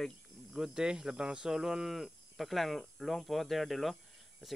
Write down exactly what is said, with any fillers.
Good day, labang solon paklang long po there de lo.